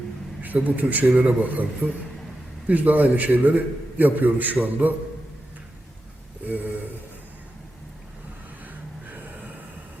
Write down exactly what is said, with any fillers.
İşte bu tür şeylere bakardı. Biz de aynı şeyleri yapıyoruz şu anda. Ee,